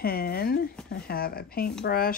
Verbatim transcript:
pen. I have a paintbrush.